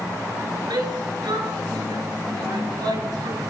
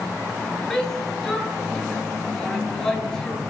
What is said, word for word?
(no speech)